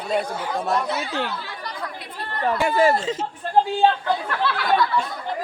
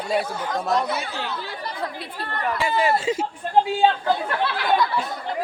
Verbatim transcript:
বর্তমান